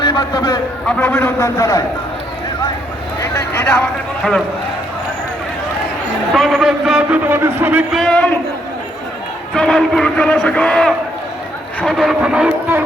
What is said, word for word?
মাধ্যমে আমরা অভিনন্দন জানাই। হ্যালো বাংলাদেশ জাতীয়তাবাদী শ্রমিক দল জামালপুর জেলা শাখা সদর থানা উত্তর